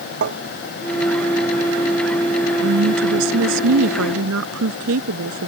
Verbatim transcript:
You need to dismiss me if I do not prove capable for